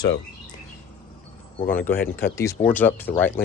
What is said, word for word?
So we're going to go ahead and cut these boards up to the right length.